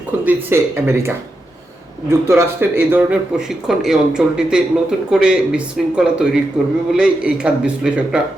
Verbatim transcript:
প্রশিক্ষণ দিচ্ছে আমেরিকা। যুক্তরাষ্ট্রের এই ধরনের প্রশিক্ষণ এই অঞ্চলটিতে নতুন করে বিশৃঙ্খলা তৈরি করবে বলেই এই খাত বিশ্লেষকরা